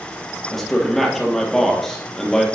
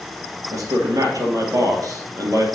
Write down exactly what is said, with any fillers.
I struck a match on my box and lighted